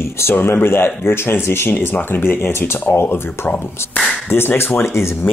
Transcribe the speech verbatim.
So remember that your transition is not going to be the answer to all of your problems. This next one is